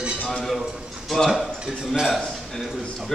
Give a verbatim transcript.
condo, but it's a mess, and it was